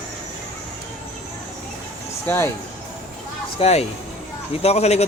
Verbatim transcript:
Sky. Sky. Dito ako sa likod